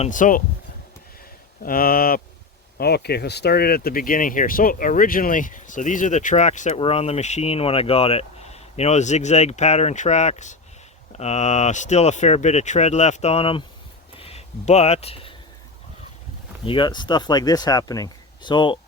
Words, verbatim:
And so, uh, okay, we'll start it at the beginning here. So originally, so these are the tracks that were on the machine when I got it. You know, zigzag pattern tracks. Uh, still a fair bit of tread left on them. But you got stuff like this happening. So